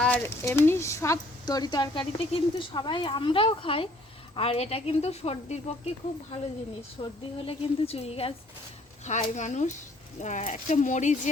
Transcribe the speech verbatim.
আর এমনি সব তরি তরকারিতে কিন্তু সবাই আমরাও খাই, আর এটা কিন্তু সর্দির পক্ষে খুব ভালো জিনিস। সর্দি হলে কিন্তু চুই গাছ খায় মানুষ। একটা মরিচ